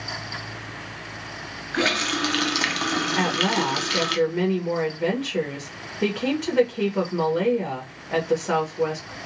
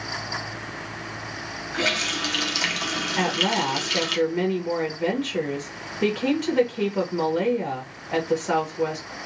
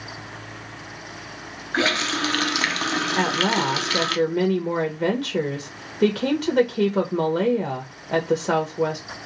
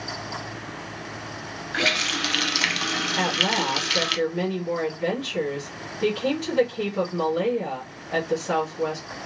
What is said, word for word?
At last, after many more adventures, they came to the Cape of Malea at the southwest